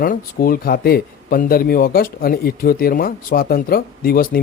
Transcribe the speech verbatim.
school ખાતે પંદરમી August અને ઇઠ્યોતેરમાં સ્વાતંત્ર્ય દિવસ